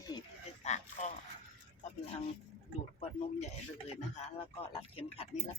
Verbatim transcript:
นี่พี่ไปสากก็กำลังดูดขวดนมใหญ่เลยนะคะแล้วก็รัดเข็มขัดนี่รัด